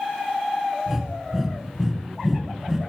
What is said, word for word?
(no speech)